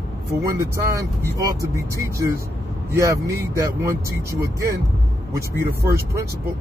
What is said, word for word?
For when the time ye ought to be teachers, ye have need that one teach you again, which be the first principle,